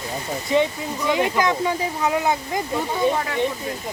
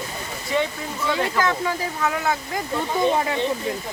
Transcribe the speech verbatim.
যেইটা আপনাদের ভালো লাগবে দ্রুত অর্ডার করবেন।